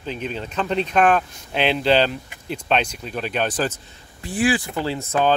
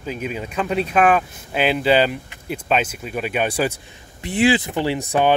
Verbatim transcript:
been given a company car, and um, it's basically got to go. So it's beautiful inside.